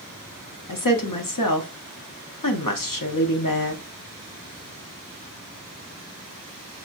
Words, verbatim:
I said to myself, I must surely be mad.